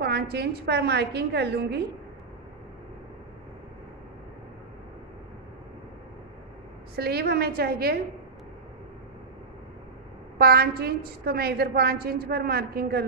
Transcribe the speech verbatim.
पाँच इंच पर मार्किंग कर लूँगी। स्लीव हमें चाहिए पाँच इंच, तो मैं इधर पाँच इंच पर मार्किंग कर